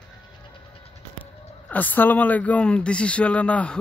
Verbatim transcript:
Assalamualaikum, this is Shualana.